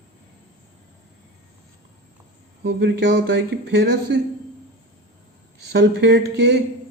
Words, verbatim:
और फिर क्या होता है कि फेरस सल्फेट के